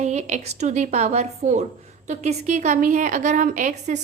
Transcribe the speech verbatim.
ये x to the power four, तो किसकी कमी है? अगर हम एक्स